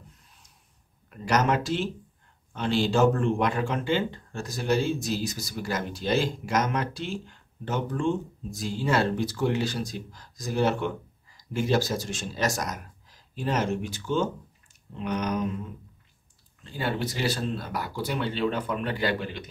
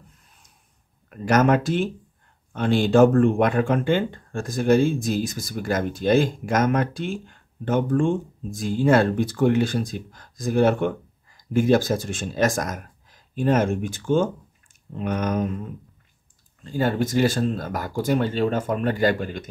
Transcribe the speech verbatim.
Gamma T अनि W water content र त्यसैगरी जी specific gravity है। गामा टी डब्लु जी यिनीहरू बीचको रिलेसनशिप। त्यसैगरी अर्को डिग्री अफ स्याचुरेसन एसआर यिनीहरू बीचको यिनीहरू बीच रिलेसन भएको चाहिँ मैले एउटा फर्मुला डिराइभ गरेको थिएँ।